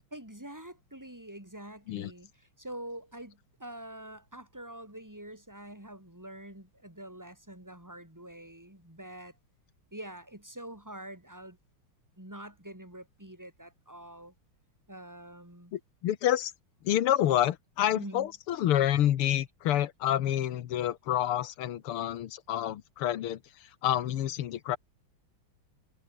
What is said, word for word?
Exactly, exactly. Yes. So I uh after all the years I have learned the lesson the hard way. But yeah, it's so hard. I'll not gonna repeat it at all. Um Because you know what? I've mhm. also learned the cre I mean the pros and cons of credit um using the credit.